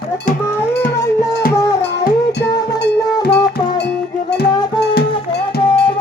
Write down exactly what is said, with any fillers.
(no speech)